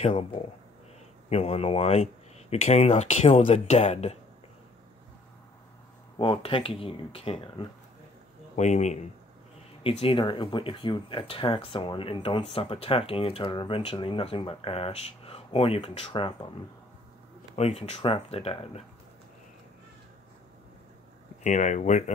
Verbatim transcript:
killable. You wanna know why? You cannot kill the dead. Well, technically you can. What do you mean? It's either if you attack someone and don't stop attacking until they're eventually nothing but ash, or you can trap them. Or you can trap the dead. You know,